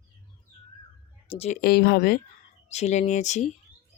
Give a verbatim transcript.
যে এইভাবে ছিলে নিয়েছি।